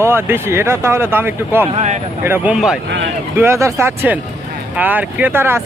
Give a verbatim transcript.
ও দেশি, এটা তাহলে দাম একটু কম। এটা বোম্বাই দুই হাজার চাচ্ছেন। আর ক্রেতারা